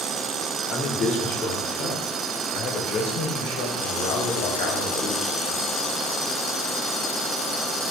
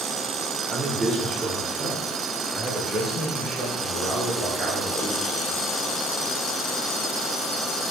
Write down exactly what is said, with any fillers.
I'm in business with my shop. I have a dressing room shop around the block out of the